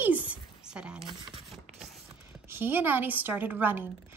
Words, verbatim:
Please, said Annie. He and Annie started running,